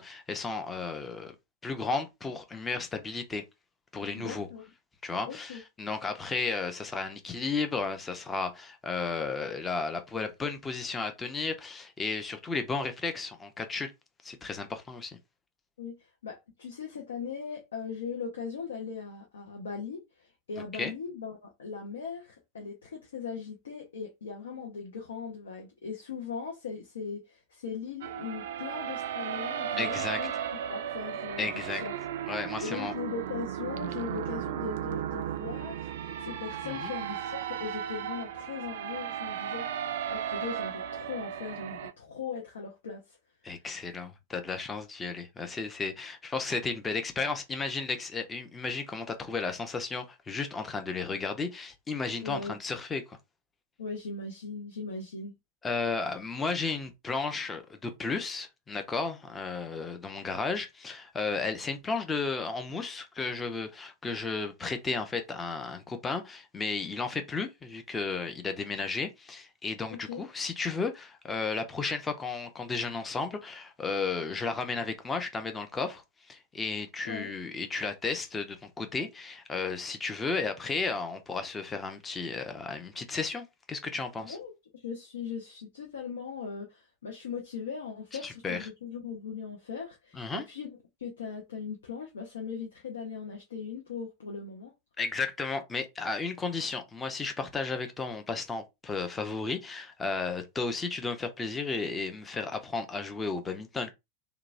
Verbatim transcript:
elles sont euh, plus grandes pour une meilleure stabilité pour les nouveaux. D'accord. Tu vois? Ok. Donc après, euh, ça sera un équilibre, ça sera euh, la, la, la bonne position à tenir et surtout les bons réflexes en cas de chute. C'est très important aussi. Oui. Bah, tu sais, cette année, euh, j'ai eu l'occasion d'aller à, à Bali. Et à Ok, Bali, ben, la mer, elle est très très agitée et il y a vraiment des grandes vagues. Et souvent, c'est c'est c'est l'île où plein d'Australiens viennent exact, pour faire euh, du exact. surf. Ouais, moi c'est Et mon. j'ai eu l'occasion, j'ai eu l'occasion de, de, de voir ces personnes Mhm. faire du surf et j'étais vraiment très envieuse. Je me disais, oh purée, j'aimerais trop en faire, j'aimerais trop être à leur place. Excellent, t'as de la chance d'y aller. Bah, c'est, c'est, je pense que c'était une belle expérience. Imagine, l'ex- euh, imagine comment t'as trouvé la sensation juste en train de les regarder. Imagine-toi en train de Ouais, surfer, quoi. ouais, j'imagine, j'imagine. Euh, moi, j'ai une planche de plus, d'accord, euh, dans mon garage. Euh, elle, c'est une planche de en mousse que je que je prêtais en fait à un copain, mais il en fait plus vu que il a déménagé. Et donc du Ok. coup, si tu veux, euh, la prochaine fois qu'on qu'on déjeune ensemble, euh, je la ramène avec moi, je te la mets dans le coffre. Et Ouais. tu et tu la testes de ton côté, euh, si tu veux, et après euh, on pourra se faire un petit euh, une petite session. Qu'est-ce que tu en Ouais, penses? je suis, je suis totalement, euh, bah, je suis motivée à en faire, surtout que Super. j'ai toujours voulu en faire. Et Mhm. puis, que tu as, une planche, bah, ça m'éviterait d'aller en acheter une pour, pour le moment. Exactement, mais à une condition. Moi, si je partage avec toi mon passe-temps euh, favori, euh, toi aussi, tu dois me faire plaisir et, et me faire apprendre à jouer au badminton.